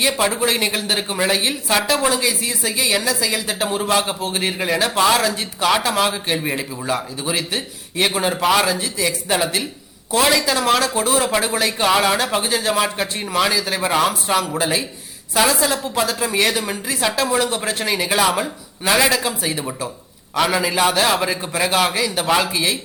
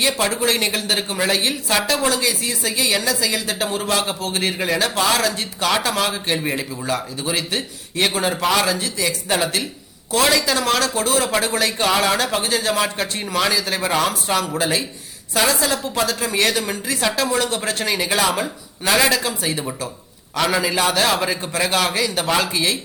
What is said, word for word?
படுகொலை நிகழ்ந்திருக்கும் நிலையில் சட்ட ஒழுங்கை சீர் செய்ய என்ன செயல் திட்டம் உருவாக்க போகிறீர்கள் என ப ரஞ்சித் காட்டமாக கேள்வி எழுப்பியுள்ளார். இதுகுறித்து இயக்குனர் ப ரஞ்சித் எக்ஸ் தளத்தில் கோழைத்தனமான கொடூர படுகொலைக்கு ஆளான பகுஜன் ஜமாத் கட்சியின் மாநில தலைவர் ஆம்ஸ்ட்ராங் உடலை சலசலப்பு பதற்றம் ஏதுமின்றி சட்டம் ஒழுங்கு பிரச்சனை நிகழாமல் நல்லடக்கம் செய்துவிட்டோம். அண்ணன் இல்லாத அவருக்கு பிறகாக இந்த வாழ்க்கையை